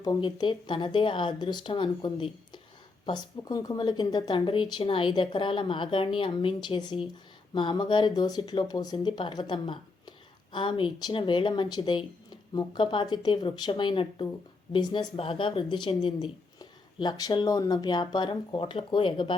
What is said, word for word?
పొంగితే తనదే ఆ అదృష్టం అనుకుంది. పసుపు కుంకుమల కింద తండ్రి ఇచ్చిన ఐదెకరాల మాగాణ్ణి అమ్మించేసి మామగారి దోసిట్లో పోసింది పార్వతమ్మ. ఆమె ఇచ్చిన వేళ మంచిదై మొక్క పాతితే వృక్షమైనట్టు బిజినెస్ బాగా వృద్ధి చెందింది. లక్షల్లో ఉన్న వ్యాపారం కోట్లకు ఎగబా